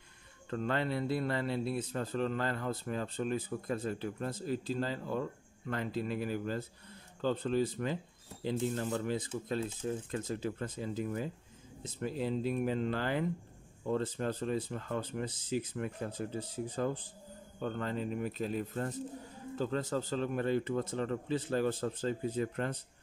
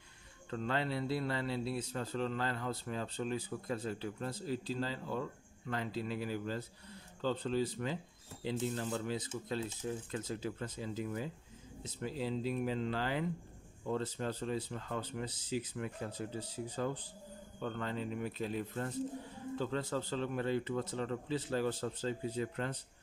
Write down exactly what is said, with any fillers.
तो nine ending nine ending इसमें आप लोग नाइन हाउस में आप लोग इसको क्या कर सकते हो फ्रेंड्स, एट्टी नाइन और नाइनटीन नेगेटिव फ्रेंड्स। तो आप लोग इसमें एंडिंग नंबर में इसको खेल खेल सकते हो फ्रेंड्स। एंडिंग में इसमें एंडिंग में नाइन और इसमें आप लोग इसमें हाउस में सिक्स में खेल सकते हो, सिक्स हाउस और नाइन एंडिंग में खेलिए फ्रेंड्स। तो फ्रेंड्स आप सब लोग मेरा यूट्यूब अच्छा लगा तो प्लीज़ लाइक और सब्सक्राइब कीजिए फ्रेंड्स।